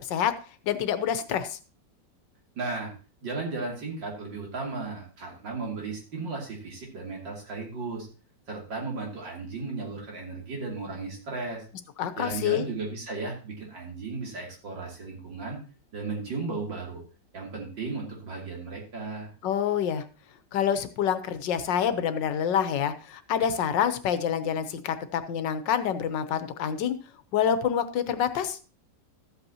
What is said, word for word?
sehat dan tidak mudah stres. Nah, jalan-jalan singkat lebih utama karena memberi stimulasi fisik dan mental sekaligus, serta membantu anjing menyalurkan energi dan mengurangi stres. Masuk akal sih. Jalan-jalan juga bisa ya bikin anjing bisa eksplorasi lingkungan dan mencium bau baru. Yang penting untuk kebahagiaan mereka. Oh ya, kalau sepulang kerja saya benar-benar lelah ya, ada saran supaya jalan-jalan singkat tetap menyenangkan dan bermanfaat untuk anjing walaupun waktunya terbatas?